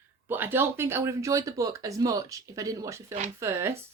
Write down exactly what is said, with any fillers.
But I don't think I would have enjoyed the book as much if I didn't watch the film first.